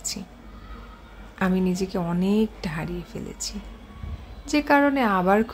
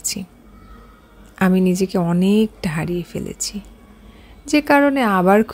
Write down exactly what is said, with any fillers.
আমি নিজেকে অনেকটা হারিয়ে ফেলেছি, যে কারণে আবার